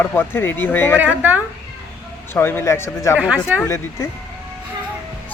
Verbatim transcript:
আর পথে রেডি হয়ে গেছে, সবাই মিলে একসাথে যাবো ওকে স্কুলে দিতে।